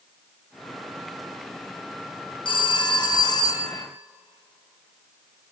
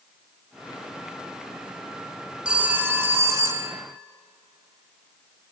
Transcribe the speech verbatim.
(no speech)